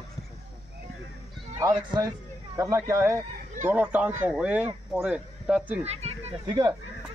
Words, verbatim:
हाथ एक्सरसाइज करना क्या है, दोनों टांग को ये और टचिंग, ठीक है।